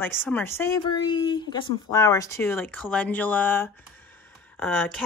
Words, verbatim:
like summer savory. I got some flowers too, like calendula, uh,